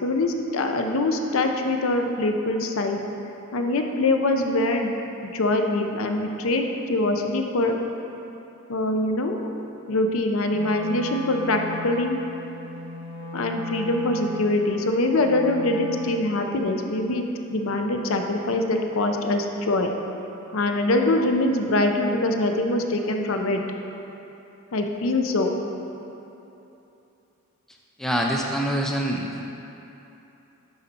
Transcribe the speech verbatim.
we st- lose touch with our playful side. And yet, play was where joy lived, and we trade curiosity for, uh, you know, routine, and imagination for practically, and freedom for security. So maybe adulthood didn't steal happiness, maybe it demanded sacrifice that cost us joy. And adulthood remains brighter because nothing was taken from it. I feel so. Yeah, this conversation